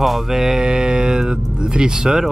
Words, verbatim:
har vi frisør